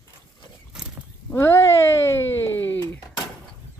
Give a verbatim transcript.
Hey!